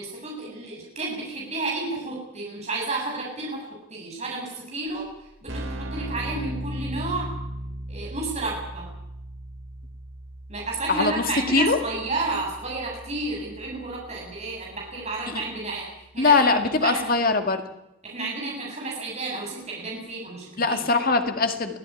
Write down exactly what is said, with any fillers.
بس حط الكيف بتحبيها انت حطي، مش عايزاها خضرا كتير ما تحطيش. هذا نص كيلو بدك تحطي لك عليه من كل نوع نص ربطه. ما اصلا على نص كيلو صغيره صغيره كتير. انتوا عندكم ربطه قد ايه؟ انا بحكي لك على ربطه عندنا لا لا بتبقى صغيره برضه. احنا عندنا يمكن خمس عيدان او ست عيدان فيها، مش لا الصراحه ما بتبقاش